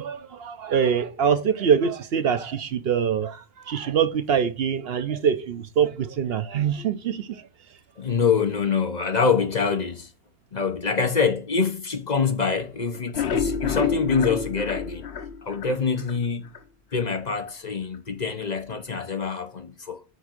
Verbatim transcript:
Uh, I was thinking you're going to say that she should uh, she should not greet her again, and you said you will stop greeting her. No, no, no. uh, That would be childish. That would be like I said. If she comes by, if it is, if something brings us together again, I would definitely play my part in pretending like nothing has ever happened before.